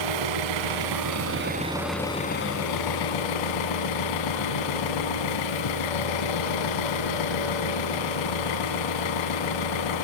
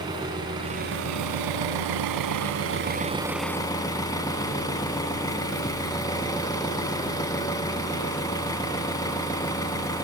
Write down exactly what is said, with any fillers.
(no speech)